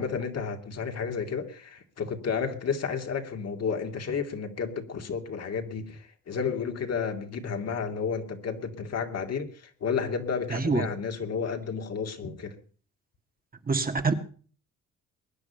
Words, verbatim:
مثلا ان انت هتنصحني في حاجه زي كده. فكنت انا كنت لسه عايز اسالك في الموضوع، انت شايف ان بجد الكورسات والحاجات دي زي ما بيقولوا كده بتجيب همها، اللي هو انت بجد بتنفعك بعدين، ولا حاجات بقى بيضحكوا بيها ايوه. على الناس واللي هو قدم وخلاص وكده؟ بص، اهم